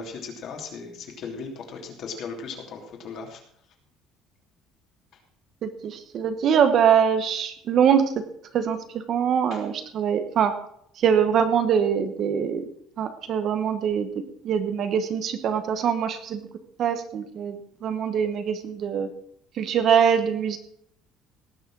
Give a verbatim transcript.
et cetera. C'est c'est quelle ville pour toi qui t'inspire le plus en tant que photographe? C'est difficile à dire. Bah, je- Londres, c'est très inspirant. Euh, je travaille, enfin, il y avait vraiment des, des, enfin, j'avais vraiment des, des- il y a des magazines super intéressants. Moi, je faisais beaucoup de presse, donc il y a vraiment des magazines de culturels, de musique